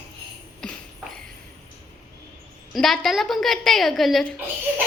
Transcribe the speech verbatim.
दाताला पण करताय का कलर?